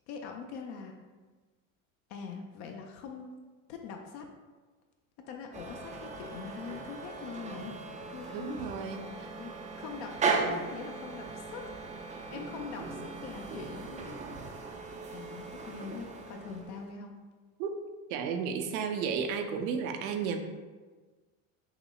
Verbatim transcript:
Cái ổng kêu là à vậy là không thích đọc sách. Tao nói ủa sách cái chuyện thứ nhất nhưng mà đúng rồi, không đọc sách nghĩa là không đọc sách. Em không đọc sách là chuyện coi thường tao nghe không? Trời ơi, nghĩ sao vậy? Ai cũng biết là An nhầm.